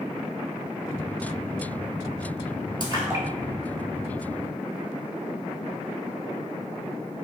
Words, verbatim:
(no speech)